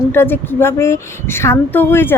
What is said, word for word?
মনটা যে কীভাবে শান্ত হয়ে যায়।